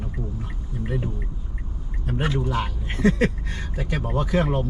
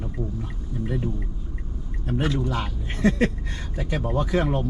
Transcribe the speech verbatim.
อุณหภูมิเนาะยังไม่ได้ดูยังไม่ได้ดูลายเลย แต่แกบอกว่าเครื่องลม